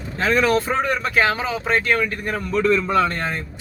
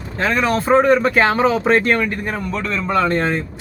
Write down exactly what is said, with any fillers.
ഞാനിങ്ങനെ off road വരുമ്പോൾ camera operate ചെയ്യാൻ വേണ്ടിയിട്ട് ഇങ്ങനെ മുമ്പോട്ട് വരുമ്പോഴാണ് ഞാൻ